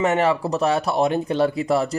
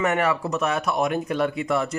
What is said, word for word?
मैंने आपको बताया था ऑरेंज कलर की तार